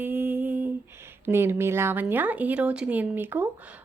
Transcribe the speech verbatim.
నేను మీ లావణ్య. ఈరోజు నేను మీకు